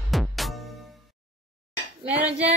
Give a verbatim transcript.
Meron dyan.